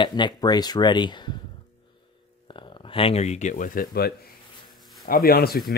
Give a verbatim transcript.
neck brace ready. Uh, hanger you get with it, but I'll be honest with you, man.